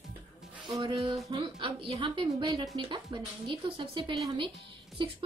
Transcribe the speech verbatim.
और हम अब यहाँ पे मोबाइल रखने का बनाएंगे। तो सबसे पहले हमें सिक्स